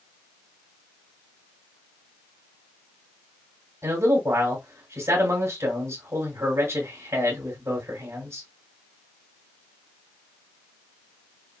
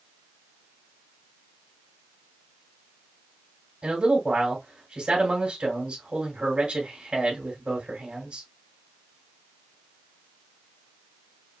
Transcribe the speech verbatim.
In a little while she sat among the stones, holding her wretched head with both her hands.